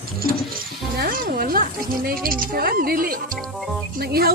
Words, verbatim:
Na, wala. Hinay kay kuan dili. Nang ihaw